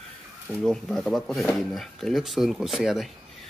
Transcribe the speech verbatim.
cùng luôn và các bác có thể nhìn là cái nước sơn của xe đây